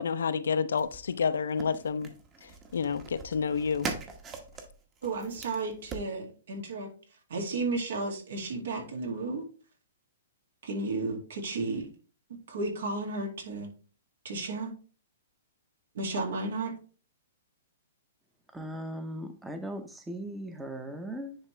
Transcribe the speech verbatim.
know how to get adults together and let them, you know, get to know you. Oh, I'm sorry to interrupt. I see Michelle. Is, is she back in the room? Can you, could she, could we call on her to, to share? Michelle Meinhardt? Um, I don't see her.